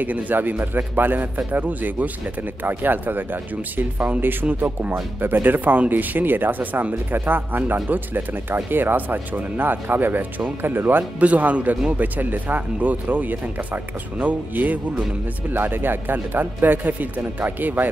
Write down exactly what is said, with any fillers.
የግንዛቤ መድረክ ባለመፈጠሩ ዜጎች ለጥንቃቄ አልተዘጋጁም ሲል ፋውንዴሽኑ ጠቁሟል። በበድር ፋውንዴሽን የዳሰሳ ምልከታ አንዳንዶች ለጥንቃቄ ራሳቸውንና አካባቢያቸውን ከልሏል፣ ብዙሃኑ ደግሞ በቸልታ እንደወትሮው እየተንቀሳቀሱ ነው። ይህ ሁሉንም ህዝብ ለአደጋ ያጋልጣል። በከፊል ጥንቃቄ